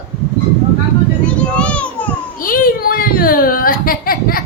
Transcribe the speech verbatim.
এই মনে